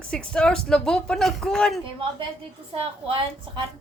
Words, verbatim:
Six hours labo pa nagkuhan. Kay mga best dito sa kuan, sa